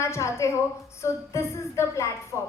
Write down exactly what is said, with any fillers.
चाहते हो, so this is the platform.